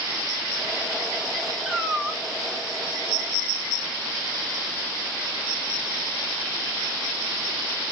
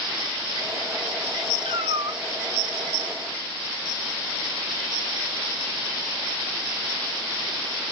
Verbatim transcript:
(no speech)